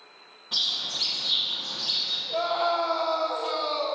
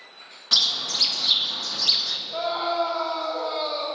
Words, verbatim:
(no speech)